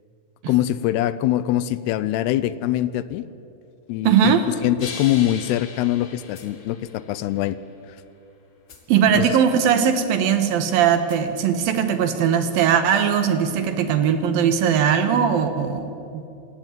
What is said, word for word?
como si fuera, como, como si te hablara directamente a ti y, y tú Ajá. sientes como muy cercano lo que está, sin- lo que está pasando ahí. ¿Y para ti Entonces, cómo fue esa esa experiencia? O sea, ¿te, sentiste que te cuestionaste algo? ¿Sentiste que te cambió el punto de vista de algo? O, o-